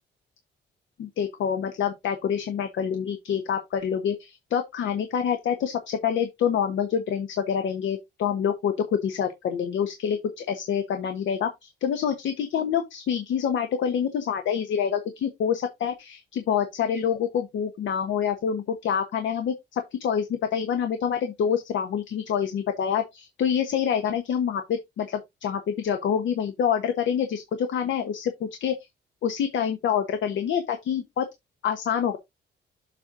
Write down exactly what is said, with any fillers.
देखो मतलब डेकोरेशन मैं कर लूंगी, केक आप कर लोगे, तो अब खाने का रहता है तो सबसे पहले तो नॉर्मल जो ड्रिंक्स वगैरह रहेंगे तो हम लोग वो तो खुद ही सर्व कर लेंगे, उसके लिए कुछ ऐसे करना नहीं रहेगा। तो मैं सोच रही थी कि हम लोग स्विगी जोमेटो कर लेंगे तो ज्यादा इजी रहेगा, क्योंकि हो सकता है कि बहुत सारे लोगों को भूख ना हो या फिर उनको क्या खाना है हमें सबकी चॉइस नहीं पता, इवन हमें तो हमारे दोस्त राहुल की भी चॉइस नहीं पता यार। तो ये सही रहेगा ना कि हम वहां पे मतलब जहाँ पे भी जगह होगी वहीं पे ऑर्डर करेंगे, जिसको जो खाना है उससे पूछ के उसी टाइम पे ऑर्डर कर लेंगे, ताकि बहुत आसान हो।